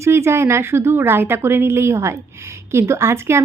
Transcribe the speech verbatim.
কিছুই যায় না, শুধু রায়তা করে নিলেই হয়। কিন্তু আজকে